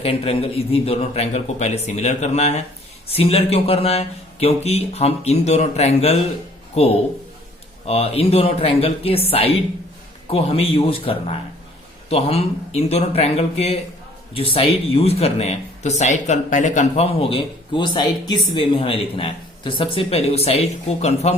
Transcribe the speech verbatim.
Second triangle, इन्हीं दोनों triangle को पहले सिमिलर करना है। सिमिलर क्यों करना है? क्योंकि हम इन दोनों ट्रायंगल को इन दोनों ट्रायंगल के साइड को हमें यूज करना है। तो हम इन दोनों ट्रायंगल के जो साइड यूज करने हैं, तो साइड पहले कंफर्म हो गए कि वो साइड किस वे में हमें लिखना है। तो सबसे पहले उस साइड को कंफर्म